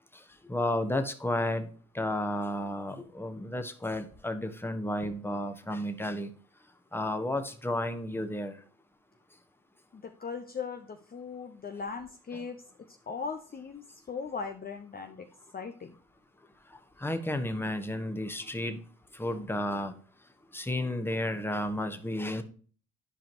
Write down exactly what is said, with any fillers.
Wow, that's quite uh, um, that's quite a different vibe uh, from Italy. Uh, what's drawing you there? The culture, the food, the landscapes, it's all seems so vibrant and exciting. I can imagine the street food uh, scene there uh, must be